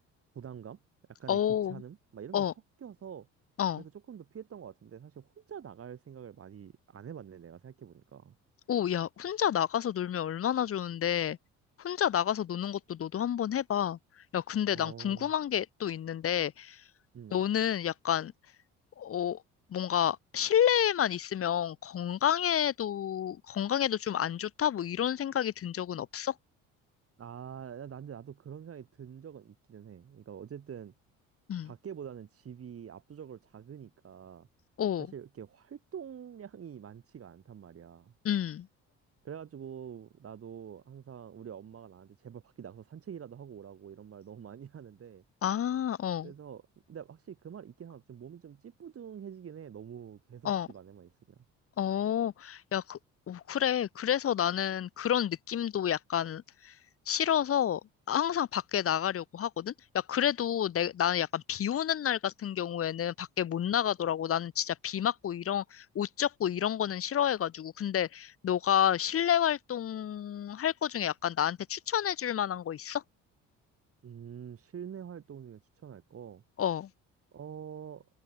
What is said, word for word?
부담감? 약간의 어, 귀찮음? 막 이런 게 어, 섞여서 어. 그래서 조금 더 피했던 것 같은데 사실 혼자 나갈 생각을 많이 안 해봤네 내가 생각해보니까. 오, 야, 혼자 나가서 놀면 얼마나 좋은데, 혼자 나가서 노는 것도 너도 한번 해봐. 야, 근데 난 어, 궁금한 게 또 있는데, 음, 너는 약간, 어, 뭔가 실내에만 있으면 건강에도, 건강에도 좀 안 좋다? 뭐 이런 생각이 든 적은 없어? 아, 나도 나도 그런 생각이 든 적은 있기는 해. 그러니까 어쨌든 응. 밖에보다는 집이 압도적으로 작으니까 어, 사실 이렇게 활동량이 많지가 않단 말이야. 응, 그래가지고 나도 항상 우리 엄마가 나한테 제발 밖에 나가서 산책이라도 하고 오라고 이런 말 너무 많이 하는데 아, 어, 그래서 근데 확실히 그 말 있긴 하다. 좀 몸이 좀 찌뿌둥해지긴 해. 너무 계속 어, 집 안에만 있으면. 어, 야, 그, 오, 그래. 그래서 나는 그런 느낌도 약간 싫어서 항상 밖에 나가려고 하거든? 야, 그래도 내, 나는 약간 비 오는 날 같은 경우에는 밖에 못 나가더라고. 나는 진짜 비 맞고 이런, 옷 젖고 이런 거는 싫어해가지고. 근데 너가 실내 활동 할 거 중에 약간 나한테 추천해 줄 만한 거 있어? 음, 실내 활동 중에 추천할 거. 어, 어,